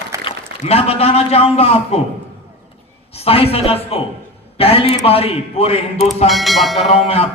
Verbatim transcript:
मैं बताना चाहूंगा आपको, सताईस अगस्त को पहली बारी पूरे हिंदुस्तान की बात कर रहा हूं मैं आपको